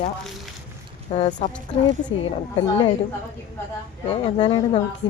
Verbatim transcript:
subscribe ചെയ്യണം എല്ലാവരും, എന്നാലാണ് നമുക്ക്